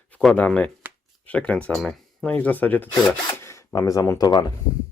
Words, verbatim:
wkładamy, przekręcamy. No i w zasadzie to tyle mamy zamontowane.